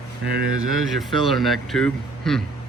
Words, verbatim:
There it is. There's your filler neck tube. Hmm.